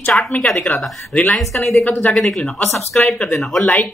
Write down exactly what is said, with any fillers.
chart में क्या दिख रहा था, रिलायंस का नहीं देखा तो जाके देख लेना और सब्सक्राइब कर देना और लाइक